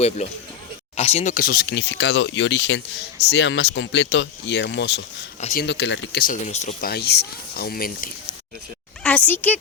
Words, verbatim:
pueblo, haciendo que su significado y origen sea más completo y hermoso, haciendo que la riqueza de nuestro país aumente. Así que